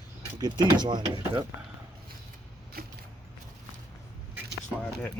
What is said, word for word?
We'll get these lined back up. Slide that